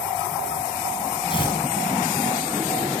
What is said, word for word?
(no speech)